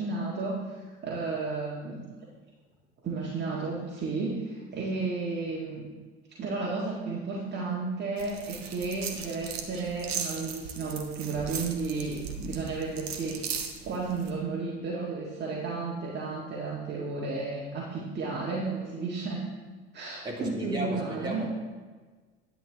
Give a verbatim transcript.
macinato, ehm, macinato, sì, e, però la cosa più importante è che deve essere una lunghissima cottura, quindi bisogna prendersi quasi un giorno libero dove stare tante, tante, tante ore a pippiare, come si dice Ecco, in spieghiamo, spieghiamo. vulgare.